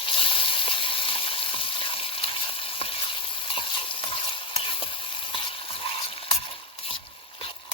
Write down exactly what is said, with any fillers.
(no speech)